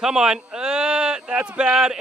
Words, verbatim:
Come on. Uh, that's bad.